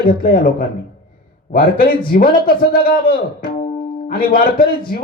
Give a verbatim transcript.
घेतलं या लोकांनी. वारकरी जीवन कसं जगावं आणि वारकरी जीवन